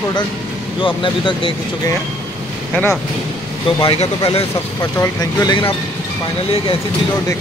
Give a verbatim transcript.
Product जो हमने अभी तक देख चुके हैं, है ना। तो भाई का तो पहले सब first of all thank you. लेकिन अब फाइनली एक ऐसी चीज़ और देख